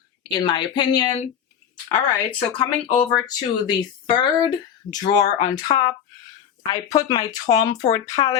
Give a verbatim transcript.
in my opinion. All right, so coming over to the third drawer on top, I put my Tom Ford palette.